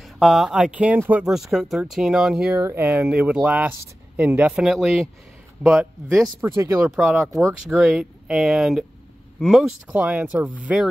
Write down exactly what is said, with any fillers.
Uh, I can put VersaCoat thirteen on here and it would last indefinitely, but this particular product works great and most clients are very